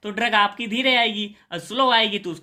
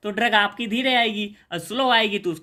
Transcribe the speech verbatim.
तो ड्रग आपकी धीरे आएगी और स्लो आएगी तो